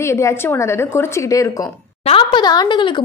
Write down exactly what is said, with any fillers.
எதையாச்சும் ஒன்று அதாவது குறிச்சிக்கிட்டே இருக்கும். நாற்பது ஆண்டுகளுக்கு